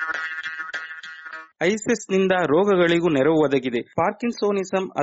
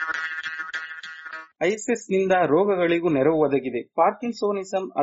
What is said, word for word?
ISIS ನಿಂದ ರೋಗಗಳಿಗೂ ನೆರವು ಒದಗಿದೆ. ಪಾರ್ಕಿನ್ಸೋನಿಸಂ